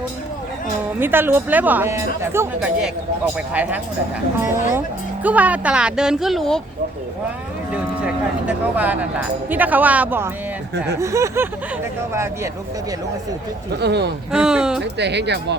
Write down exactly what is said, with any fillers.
โอ้มีตะลุบเลยบ่คือก็แยกออกไปขายทั้งหมดเลยค่ะอ๋อคือว่าตลาดเดินขึ้นลุบเดินที่ใส่ขายนี่ตะเขาวานั่นล่ะนี่ตะเขาวาบ่แม่จ้ะตะเขาวาเบียดลูกตะเบียดลูกมาซื้อจุ๊บๆเออแต่เห็นอยากบอก